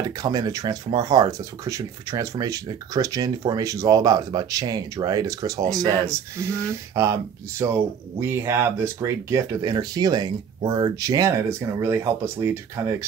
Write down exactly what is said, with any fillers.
to come in and transform our hearts. That's what Christian transformation, Christian formation is all about. It's about change, right? As Chris Hall Amen. says. Mm-hmm. um, so we have this great gift of inner healing where Janet is going to really help us lead to kind of